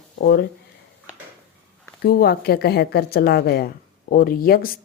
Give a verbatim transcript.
और क्यों वाक्य कहकर चला गया और यज्ञ